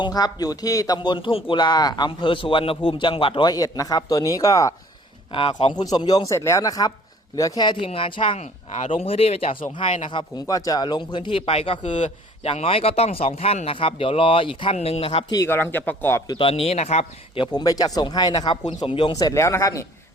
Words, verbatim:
ครับอยู่ที่ตำบลทุ่งกุลาอำเภอสุวรรณภูมิจังหวัดร้อยเอ็ดนะครับตัวนี้ก็ของคุณสมยงเสร็จแล้วนะครับเหลือแค่ทีมงานช่างลงพื้นที่ไปจัดส่งให้นะครับผมก็จะลงพื้นที่ไปก็คืออย่างน้อยก็ต้องสองท่านนะครับเดี๋ยวรออีกท่านหนึ่งนะครับที่กำลังจะประกอบอยู่ตอนนี้นะครับเดี๋ยวผมไปจัดส่งให้นะครับคุณสมยงเสร็จแล้วนะครับนี่